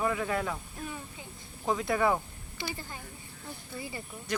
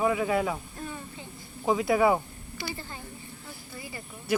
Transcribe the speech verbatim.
আমরা এটা গাইলাম কবিতা গাও কবিতা খাই তুই দেখো যে